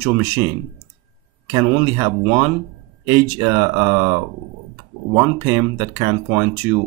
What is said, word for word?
virtual machine can only have one edge, uh, uh, one pin that can point to